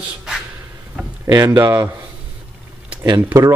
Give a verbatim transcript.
and uh, and put her